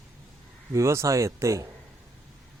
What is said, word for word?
விவசாயத்தை